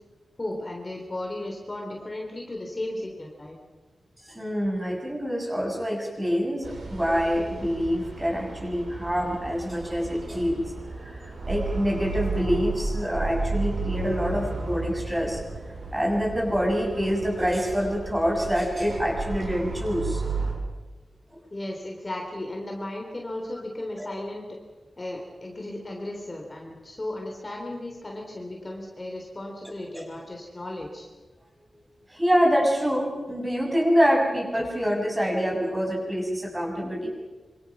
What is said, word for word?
hope and their body respond differently to the same signal, right? Hmm, I think this also explains why belief can actually harm as much as it heals. Like negative beliefs uh, actually create a lot of chronic stress, and then the body pays the price for the thoughts that it actually didn't choose. Yes, exactly. And the mind can also become a silent uh, aggr- aggressor. And so understanding these connection becomes a responsibility, not just knowledge. Yeah, that's true. Do you think that people fear this idea because it places accountability?